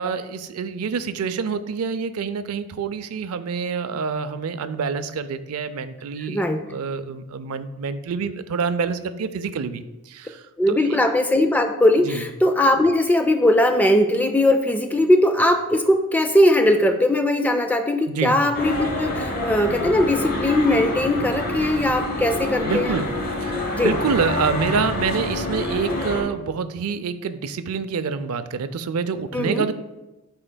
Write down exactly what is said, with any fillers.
अ, इस ये जो सिचुएशन होती है ये कहीं न कहीं थोड़ी-सी हमें अ, हमें अनबैलेंस कर देती है मेंटली राइट। अ, मन मेंटली भी थोड़ा अनबैलेंस करती है, फिज़िकली भी। तो बिल्कुल, ये आपने सही बात बोली। जी। तो आपने जैसे अभी बोला मेंटली भी और फिज़िकली भी, तो आप इसको कैसे हैंडल करते हो? मैं वही जानना चाहती हूँ कि जी, क्या आपने कुछ अ, कहते हैं ना डिसिप्लिन मेंटेन कर रखे हैं या आप कैसे करते हैं? बिल्कुल। जी, बिल्कुल अ, मेरा मैंने इसमें एक बहुत ही एक डिसिप्लिन की अगर हम बात करें तो सुबह जो हुँ, उठने का हुँ।